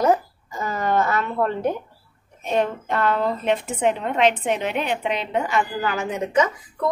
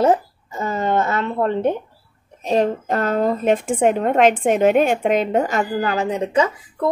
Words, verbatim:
ആം ഹോളിൻ്റെ left side മുതൽ right side വരെ എത്രയുണ്ട് അത് അളന്നെടുക്കുക.